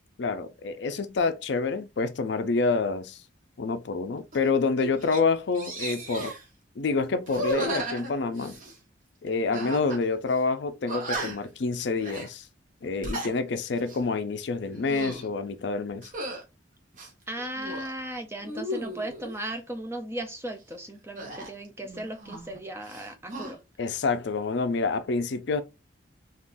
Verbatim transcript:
Claro, e- eso está chévere, puedes tomar días uno por uno, pero donde yo trabajo, eh, por, digo, es que por ley aquí en Panamá, eh, al menos donde yo trabajo, tengo que tomar quince días eh, y tiene que ser como a inicios del mes o a mitad del mes. Ah, ya, entonces no puedes tomar como unos días sueltos, simplemente tienen que ser los quince días a juro. Exacto, como no, mira, a principios